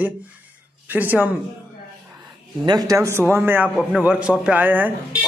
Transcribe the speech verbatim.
फिर से हम नेक्स्ट टाइम सुबह में आप अपने वर्कशॉप पे आए हैं।